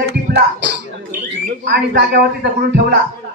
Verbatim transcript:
टिपला आणि जागेवरती जखडून ठेवला.